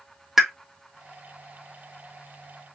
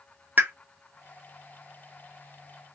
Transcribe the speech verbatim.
(no speech)